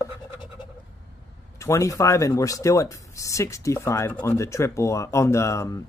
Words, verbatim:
twenty-five, and we're still at sixty-five on the triple uh, on the um,